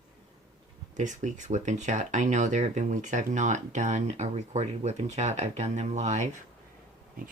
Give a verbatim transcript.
this week's Whip and Chat. I know there have been weeks I've not done a recorded Whip and Chat. I've done them live. Make